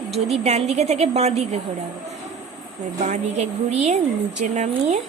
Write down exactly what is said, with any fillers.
যদি ডান দিকে থাকে বাঁ দিকে ঘোরাবো, বাঁ দিকে ঘুরিয়ে নিচে নামিয়ে